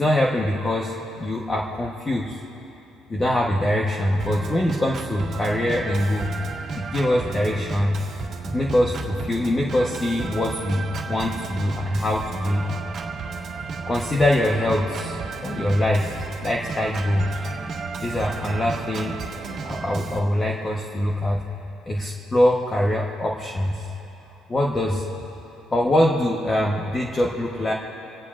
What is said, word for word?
not helping because you are confused. You don't have a direction. But when it comes to career and goal, it gives us direction. It make us fulfill. It make us see what we want to do and how to do. Consider your health, your life, lifestyle goals. These are another thing I, I, I would like us to look at. Explore career options. What does or what do um, day job look like